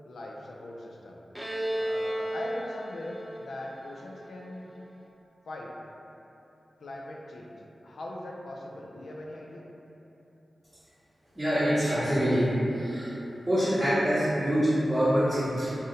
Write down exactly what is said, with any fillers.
life support system. Uh, I read somewhere that oceans can fight climate change. How is that possible? Do you have any idea? Yeah, it's fascinating. Ocean act as huge carbon sinks,